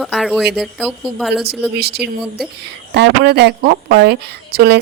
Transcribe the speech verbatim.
আর ওয়েদারটাও খুব ভালো ছিল বৃষ্টির মধ্যে। তারপরে দেখো পরে চলে